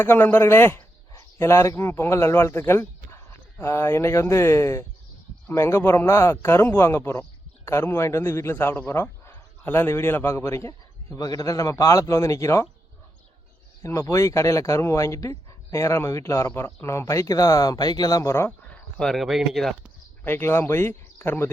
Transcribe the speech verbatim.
வணக்கம் நண்பர்களே, எல்லாருக்கும் பொங்கல் நல்வாழ்த்துக்கள். இன்றைக்கி வந்து நம்ம எங்கே போகிறோம்னா கரும்பு வாங்க போகிறோம். கரும்பு வாங்கிட்டு வந்து வீட்டில் சாப்பிட போகிறோம். அதெல்லாம் இந்த வீடியோவில் பார்க்க போகிறீங்க. இப்போ கிட்டத்தட்ட நம்ம பாலத்தில் வந்து நிற்கிறோம். நம்ம போய் கடையில் கரும்பு வாங்கிட்டு நேராக நம்ம வீட்டில் வர போகிறோம். நம்ம பைக்கு தான் பைக்கில் தான் போகிறோம். பாருங்கள், பைக் நிற்கிதா, பைக்கில் தான் போய் கரும்பு